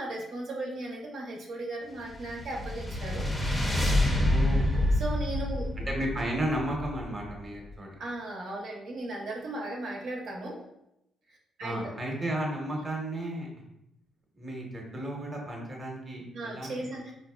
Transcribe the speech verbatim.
ఆ రెస్పాన్సిబిలిటీ అనేది మా హెచ్ఓడి గారు నాకు నాకే అప్పగించారు. ఓహో! సో, నేను అంటే మీ పైన నమ్మకం అన్నమాట మీ హెచ్ఓడి. ఆ! అవునండి. నేను అందరితో బాగా మాట్లాడతాను. ఆ! అండ్ అయితే ఆ నమ్మకాన్ని మీ జట్టులో గూడా పంచడానికి ఆ! ఎలాంటి చేశా.